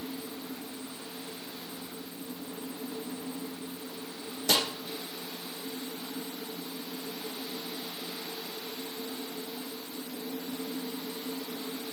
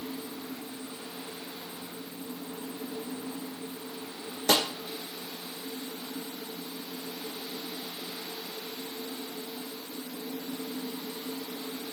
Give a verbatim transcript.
(no speech)